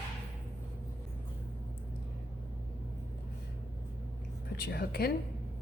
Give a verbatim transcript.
Put your hook in.